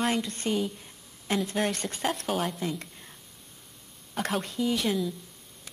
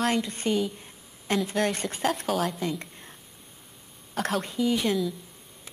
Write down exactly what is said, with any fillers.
trying to see, and it's very successful, I think, a cohesion